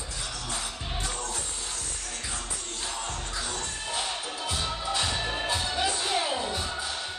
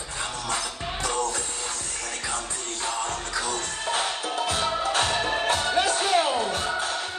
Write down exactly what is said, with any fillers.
(no speech)